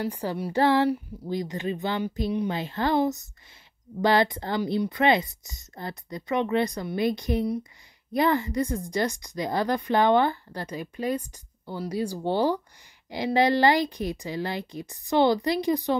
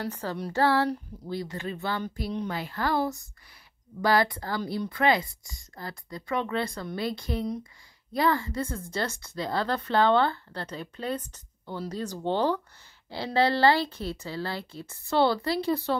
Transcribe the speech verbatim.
Once I'm done with revamping my house, but I'm impressed at the progress I'm making. Yeah, this is just the other flower that I placed on this wall, and I like it. I like it. So thank you so much.